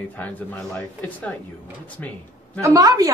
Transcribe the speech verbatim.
Times in my life. It's not you, it's me. No. Mario!